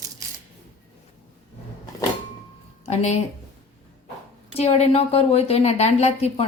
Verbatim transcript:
અને જે વડે ન કરવું હોય તો એના દાંડલાથી પણ